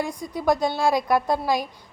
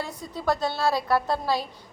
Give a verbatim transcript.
परिस्थिती बदलणार आहे का? तर नाही.